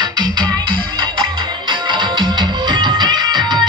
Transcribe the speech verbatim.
(no speech)